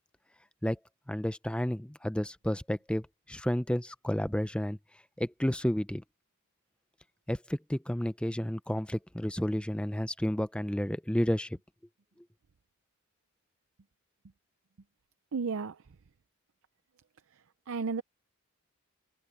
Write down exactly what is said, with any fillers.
Like understanding others' perspective strengthens collaboration and inclusivity. Effective communication and conflict resolution enhance teamwork and leader- leadership. Yeah. Another